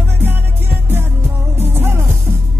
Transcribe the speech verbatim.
(no speech)